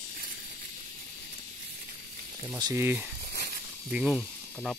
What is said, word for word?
Saya masih bingung kenapa